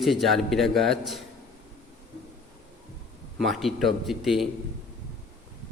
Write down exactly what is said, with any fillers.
হচ্ছে জারবিরা গাছ মাটির টবটিতে